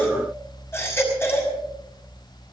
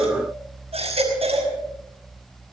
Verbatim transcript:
(no speech)